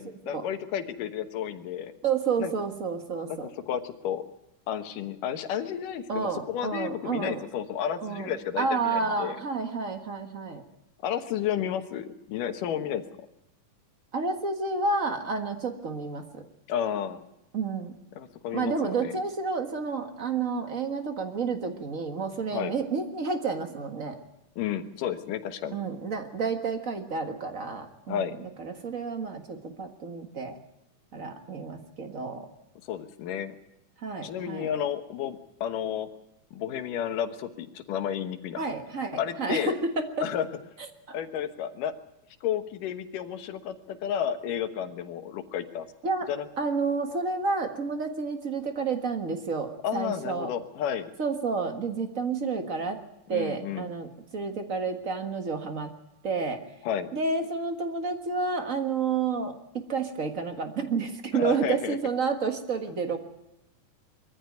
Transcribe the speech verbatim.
割と書いてくれてるやつ多いんで、そうそうそうそうそうそう。そこはちょっと安心、安心、安心じゃないですけど、そこまで僕見ないんですよ、そもそも。あらすじぐらいしか大体見ないんで。はいはいはいはい。あらすじは見ます？見ない？それも見ないですか？あらすじは、あの、ちょっと見ます。ああ。うん。まあでも、どっちにしろ、その、あの、映画とか見るときに、もうそれ、目に入っちゃいますもんね。うん、そうですね、確かに。うん、だ、大体書いてあるから。はい。だから、それはまあ、ちょっとパッと見てから見ますけど。そうですね。はい。ちなみに、あの、ぼ、あの、ボヘミアン・ラプソディ、ちょっと名前言いにくいな。はい、はい。あれって、あれってあれですか、な、飛行機で見て面白かったから映画館でもろっかい行ったんですか？いや、あのそれは友達に連れてかれたんですよ、最初。ああ、なるほど。はい。そうそう。で、絶対面白いからって、うんうん、あの連れてかれて案の定ハマって、はい、で、その友達はあのいっかいしか行かなかったんですけど、私その後一人でろっ